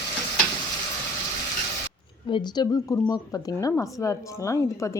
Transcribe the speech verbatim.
Vegetable குருமாவுக்கு பார்த்திங்கன்னா மசாலா அரைச்சிக்கலாம். இது பார்த்திங்கன்னா